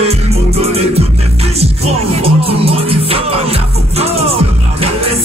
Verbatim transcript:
Ils m'ont donné toutes les fiches. Crois-moi, tout le monde, il fait pas gaffe.